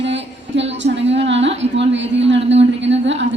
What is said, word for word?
ചടങ്ങുകളാണ് ഇപ്പോൾ വേദിയിൽ നടന്നുകൊണ്ടിരിക്കുന്നത്.